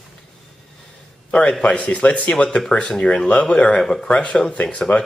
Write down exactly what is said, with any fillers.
Alright, Pisces, let's see what the person you're in love with or have a crush on thinks about